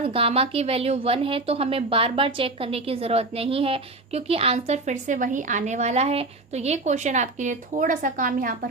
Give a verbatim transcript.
Gamma की value one है तो हमें बार बार चेक करने की ज़रूरत नहीं है क्योंकि आंसर फिर से वही आने वाला है। तो ये क्वेश्चन आपके लिए थोड़ा सा काम यहाँ पर